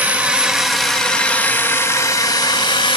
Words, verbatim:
(no speech)